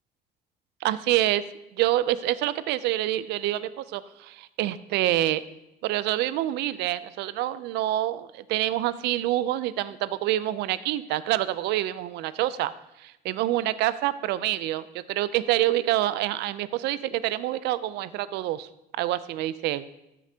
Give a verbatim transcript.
Así es, yo, es- eso es lo que pienso, yo le, di- yo le digo a mi esposo, este, porque nosotros vivimos humildes, nosotros no, no tenemos así lujos ni tam- tampoco vivimos en una quinta, claro, tampoco vivimos en una choza, vivimos en una casa promedio, yo creo que estaría ubicado, eh, a mi esposo dice que estaríamos ubicados como estrato dos, algo así me dice él.